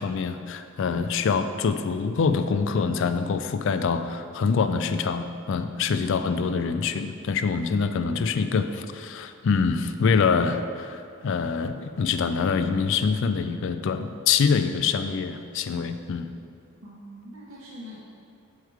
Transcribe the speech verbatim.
方面，呃，需要做足够的功课才能够覆盖到很广的市场，嗯，涉及到很多的人群。但是我们现在可能就是一个，嗯，为了，呃，你知道拿到移民身份的一个短期的一个商业行为，嗯。哦，那但是呢